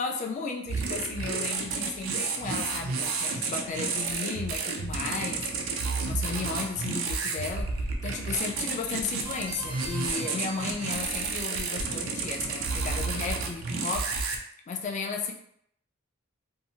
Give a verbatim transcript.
Nossa, muito, tipo assim, eu lembro de sempre com ela, sabe? Bactéria de Lima e tudo mais, umas reuniões, assim, do grupo dela. Então, tipo, eu sempre tive bastante essa influência. E a minha mãe, ela sempre ouviu bastante essa pegada do rap, do hip hop, mas também ela sempre